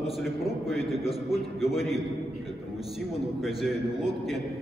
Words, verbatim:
После проповеди Господь говорит этому Симону, хозяину лодки: